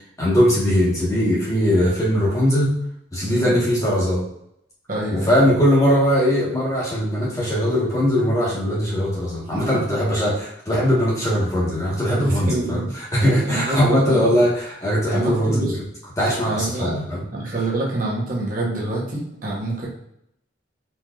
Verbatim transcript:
عندهم سيديين، سي دي فيه فيلم رابونزل وسي دي تاني فيه طرزان. ايوه وفاهم كل مره بقى ايه، مره عشان البنات فشغلوا رابونزل ومره عشان الولاد يشغلوا طرزان. عامه انا كنت بحب أشغل... كنت بحب البنات تشغل رابونزل، انا كنت بحب رابونزل فاهم. عامه والله انا كنت بحب رابونزل، كنت عايش مع نفسي فعلا فاهم. خلي بالك انا عامة لغاية دلوقتي انا ممكن